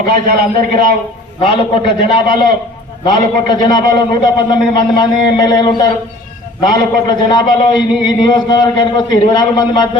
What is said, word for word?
అవకాశాలు అందరికీ రావు. నాలుగు కోట్ల జనాభాలో నాలుగు కోట్ల జనాభాలో నూట పంతొమ్మిది మంది మంది ఎమ్మెల్యేలు ఉంటారు. నాలుగు కోట్ల జనాభాలో ఈ నియోజకవర్గానికి వస్తే ఇరవై నాలుగు మంది మాత్రం